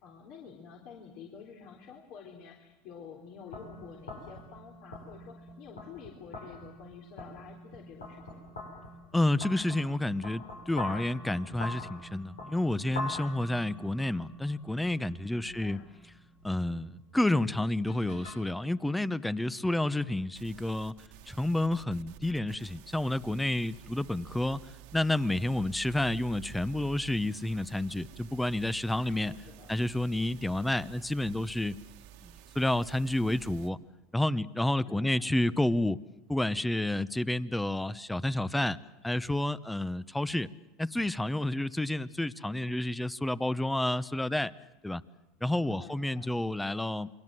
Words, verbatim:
呃，那你呢，在你的一个日常生活里面，有你有用过哪些方法，或者说你有注意过这个关于塑料垃圾的这个事情吗？呃，这个事情我感觉对我而言感触还是挺深的，因为我今天生活在国内嘛，但是国内感觉就是，呃，各种场景都会有塑料，因为国内的感觉塑料制品是一个成本很低廉的事情。像我在国内读的本科，那那每天我们吃饭用的全部都是一次性的餐具，就不管你在食堂里面，还是说你点外卖，那基本都是以塑料餐具为主。然后你，然后呢，国内去购物，不管是街边的小摊小贩，还是说呃超市，那最常用的就是最近的最常见的就是一些塑料包装啊、塑料袋，对吧？然后我后面就来了